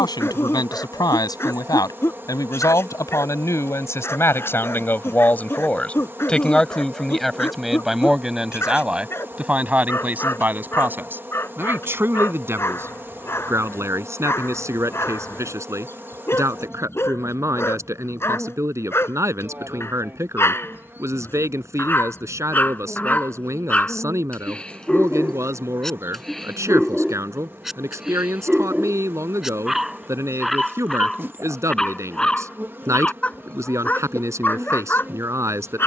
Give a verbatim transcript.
caution to prevent a surprise from without, and we resolved upon a new and systematic sounding of walls and floors, taking our clue from the efforts made by Morgan and his ally to find hiding places by this process. Very truly the devil's, growled Larry, snapping his cigarette case viciously, a doubt that crept through my mind as to any possibility of connivance between her and Pickering was as vague and fleeting as the shadow of a swallow's wing on a sunny meadow. Morgan was, moreover, a cheerful scoundrel, and experience taught me long ago that an egg with humor is doubly dangerous. Night, it was the unhappiness in your face and your eyes that